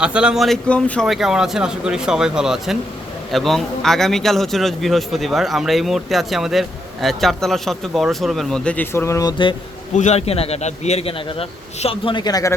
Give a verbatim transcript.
আসসালামু আলাইকুম, সবাই কেমন আছেন? আশা করি সবাই ভালো আছেন। এবং আগামীকাল হচ্ছে রোজ বৃহস্পতিবার। আমরা এই মুহূর্তে আছি আমাদের চারতলার সবচেয়ে বড় শোরুমের মধ্যে, যে শোরুমের মধ্যে পূজার কেনাকাটা, বিয়ের কেনাকাটা, সব ধরনের কেনাকাটা